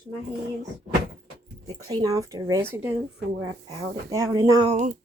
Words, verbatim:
to my hands to clean off the residue from where I filed it down and all.